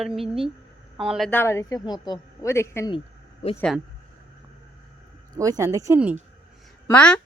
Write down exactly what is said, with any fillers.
mini আমার লাই দাঁড়া রয়েছে মতো ওই দেখছেন নি ওইখান ওইখান দেখছেন নি মা